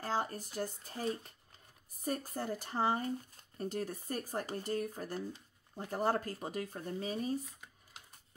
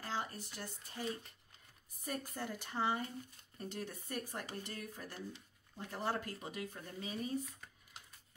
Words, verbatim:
out is just take six at a time and do the six like we do for the, like a lot of people do for the minis.